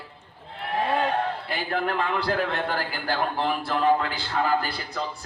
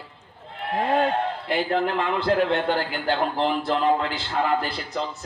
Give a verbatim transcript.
এই জন্য মানুষের ভেতরে কিন্তু এখন গঞ্জন অলরেডি সারা দেশে চলছে।